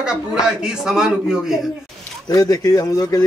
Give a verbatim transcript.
का पूरा ही सामान उपयोगी है। ये देखिए हम लोग के लिए